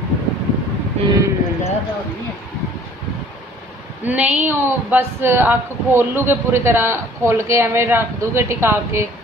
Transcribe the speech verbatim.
नहीं वो बस अख खोल लूगे पूरी तरह खोल के एवं रख दूगे टिका के